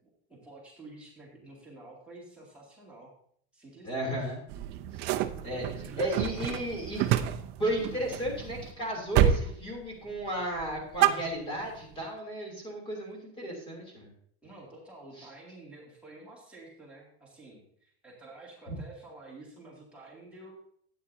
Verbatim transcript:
O plot twist no final foi sensacional. Simplesmente. É, é, e, e, e foi interessante, né, que casou esse filme com a, com a realidade e tal, né? Isso foi uma coisa muito interessante. Né? Não, total. O timing foi um acerto, né? Assim, é trágico até falar isso, mas o timing deu